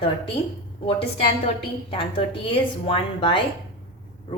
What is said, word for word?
thirty. What is tan thirty? Tan thirty is one by